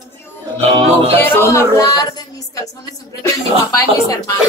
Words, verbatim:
No, no, no quiero no, hablar no de mis calzones enfrente de mi papá y mis hermanos.